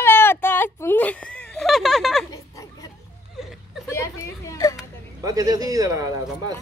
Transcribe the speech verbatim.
veo todas puntas. Sí, así dice mi mamá también. Va que sea así de la, la mamá.